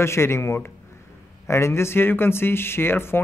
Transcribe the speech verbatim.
sharing mode. And in this here you can see share phone